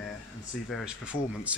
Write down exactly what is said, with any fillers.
and see various performances.